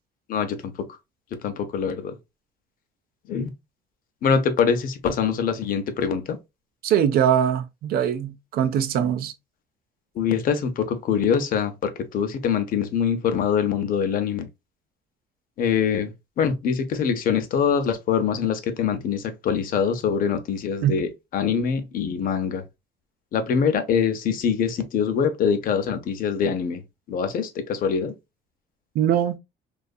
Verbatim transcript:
No, yo tampoco. Yo tampoco, la verdad. Sí. Bueno, ¿te parece si pasamos a la siguiente pregunta? Sí, ya, ya ahí contestamos. Uy, esta es un poco curiosa porque tú sí te mantienes muy informado del mundo del anime. Eh, bueno, dice que selecciones todas las formas en las que te mantienes actualizado sobre noticias de anime y manga. La primera es si sigues sitios web dedicados a noticias de anime. ¿Lo haces de casualidad? No,